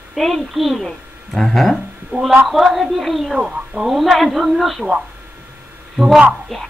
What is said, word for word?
فالكيلان اها والاخرى غادي يغيروها، هما عندهم لو شوا سواء